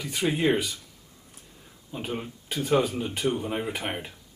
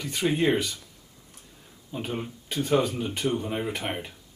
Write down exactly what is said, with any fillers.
three years until two thousand two when I retired.